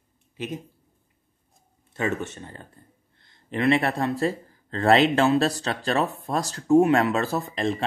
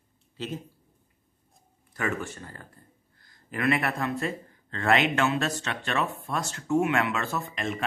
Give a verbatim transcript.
ठीक है, third question आ जाते हैं। इन्होंने कहा था हमसे write down the structure of first two members of alkyne